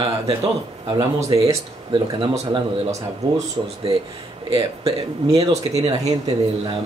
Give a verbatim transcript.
Uh, de todo, hablamos de esto, de lo que andamos hablando, de los abusos, de eh, miedos que tiene la gente, de la